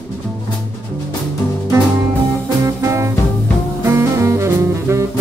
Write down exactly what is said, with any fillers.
(no speech)